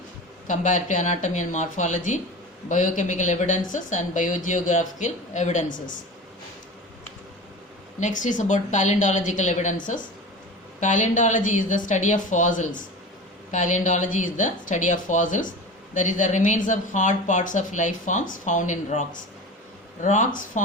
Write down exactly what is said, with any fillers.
comparative anatomy and morphology, biochemical evidences and biogeographical evidences. Next is about paleontological evidences. Paleontology is the study of fossils. Paleontology is the study of fossils, that is the remains of hard parts of life forms found in rocks. Rocks form